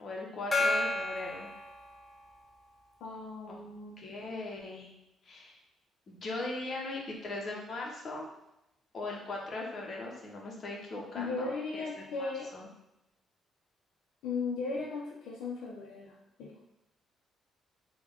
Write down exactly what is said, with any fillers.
o el cuatro de febrero. Um, Ok. Yo diría el veintitrés de marzo o el cuatro de febrero, si no me estoy yo equivocando, es diría en que, marzo. mm, yo diría que en fe- que es en febrero, sí.